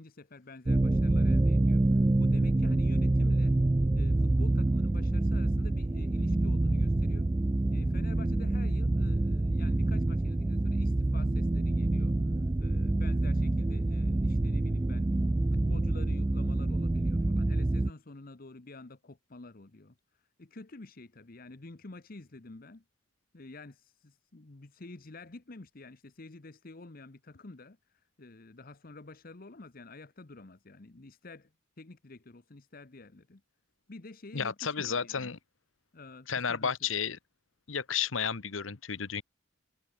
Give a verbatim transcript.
ikinci sefer benzer başarılar elde ediyor. Bu demek ki hani yönetimle e, futbol takımının başarısı arasında bir e, ilişki olduğunu gösteriyor. E, Fenerbahçe'de her yıl e, yani birkaç maç yenildikten sonra istifa sesleri geliyor. E, benzer şekilde e, işte ne bileyim ben futbolcuları yuhlamalar olabiliyor falan. Hele sezon sonuna doğru bir anda kopmalar oluyor. E, kötü bir şey tabii. Yani dünkü maçı izledim ben. E, yani seyirciler gitmemişti. Yani işte seyirci desteği olmayan bir takım da daha sonra başarılı olamaz, yani ayakta duramaz yani. İster teknik direktör olsun, ister diğerleri. Bir de şeyi ya tabii zaten yani. Fenerbahçe'ye yakışmayan bir görüntüydü dün.